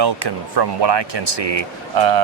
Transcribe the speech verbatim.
Can, from what I can see, uh,